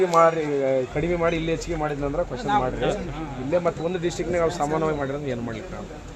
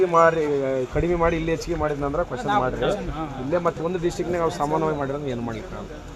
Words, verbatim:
ಮಾಡಿ ಕಡಿಮೆ ಮಾಡಿ ಇಲ್ಲಿ ಹೆಚ್ಚಿಗೆ ಮಾಡಿದ್ನಂದ್ರೆ ಕ್ವಶನ್ ಮಾಡಿರಿ. ಇಲ್ಲೇ ಮತ್ತೆ ಒಂದು ಡಿಸ್ಟ್ರಿಕ್ನಾಗ ಅವ್ರು ಸಾಮಾನ್ಯವಾಗಿ ಮಾಡಿದ್ರೆ ಏನು ಮಾಡ್ಲಿಕ್ಕೆ